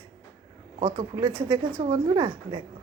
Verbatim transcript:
কত ফুলেছে দেখেছো বন্ধুরা? দেখো।